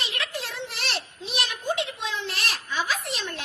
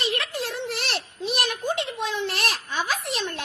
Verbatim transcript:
இடத்துல இருந்து நீ என்ன கூட்டிட்டு போயணும்னு அவசியம் இல்ல.